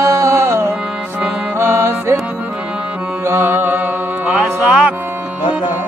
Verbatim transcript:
सांस दूरा